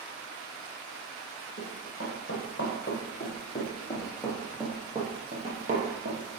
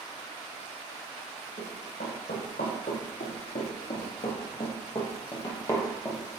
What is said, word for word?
(no speech)